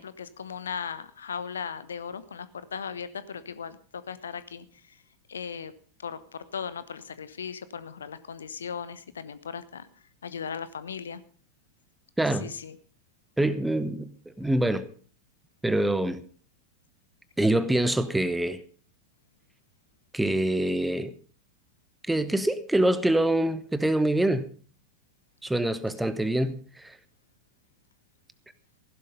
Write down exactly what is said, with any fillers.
lo que es como una jaula de oro con las puertas abiertas, pero que igual toca estar aquí eh, por, por todo, ¿no? Por el sacrificio, por mejorar las condiciones y también por hasta ayudar a la familia. Sí, Claro, sí. pero, mm, bueno, pero yo pienso que, que, que, que sí, que lo, que lo, que te ha ido muy bien. Suenas bastante bien.